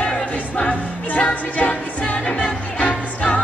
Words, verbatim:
This man, he turns me gently, turning back.